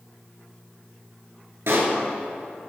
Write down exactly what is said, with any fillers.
(no speech)